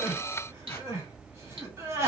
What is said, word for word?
(no speech)